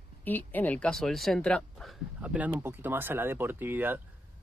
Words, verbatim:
Y en el caso del Sentra, apelando un poquito más a la deportividad,